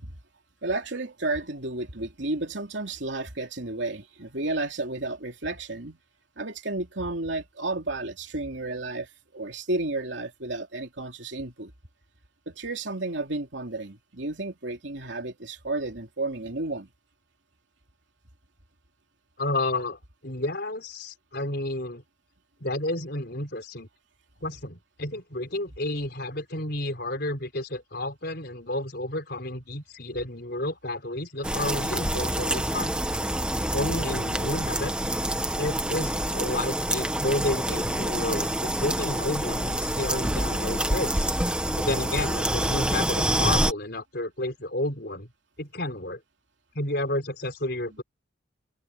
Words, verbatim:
I'll actually try to do it weekly, but sometimes life gets in the way. I've realized that without reflection, habits can become like autopilot steering your life or steering your life without any conscious input. But here's something I've been pondering. Do you think breaking a habit is harder than forming a new one? Uh, yes, I mean, that is an interesting question. I think breaking a habit can be harder because it often involves overcoming deep-seated neural pathways that are reinforced over time. Forming a new habit, it is like building a new building buildings, they are meant to coexist. Then again, if a new habit is powerful enough to replace the old one, it can work. Have you ever successfully